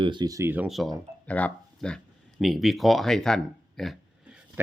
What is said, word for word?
คือสี่สี่สองสองนะครับนะนี่วิเคราะห์ให้ท่านนะ